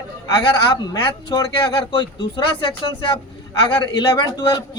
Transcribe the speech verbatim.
अगर आप मैथ छोड़ के अगर कोई दूसरा सेक्शन से आप अगर इलेवन ट्वेल्व